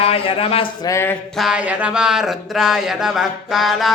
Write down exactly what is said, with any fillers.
नमः श्रेष्ठाय नमः रुद्राय नमः काला